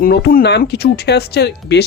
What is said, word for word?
নতুন নাম কিছু উঠে আসছে বেশ